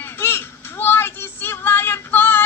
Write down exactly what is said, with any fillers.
I Y T C Lion Pod!